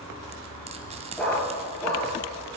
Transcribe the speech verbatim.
(no speech)